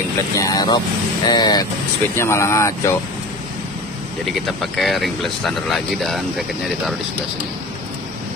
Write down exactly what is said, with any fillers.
Ringblade-nya Aerox, eh speednya malah ngaco. Jadi kita pakai ringblade standar lagi dan bracketnya ditaruh di sebelah sini.